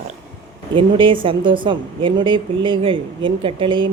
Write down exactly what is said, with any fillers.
என்னுடைய சந்தோஷம் என்னுடைய பிள்ளைகள் என் கட்டளையை